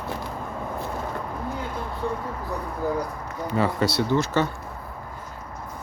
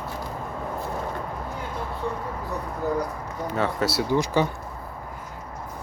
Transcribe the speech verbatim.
Мягка сидушка.